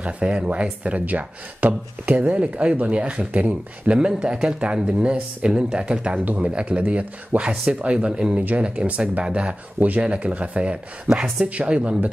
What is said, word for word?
غثيان وعايز ترجع. طب كذلك ايضا يا اخي الكريم، لما انت اكلت عند الناس اللي انت اكلت عندهم الاكله ديت وحسيت ايضا ان جالك امساك بعدها وجالك الغثيان، ما حسيتش ايضا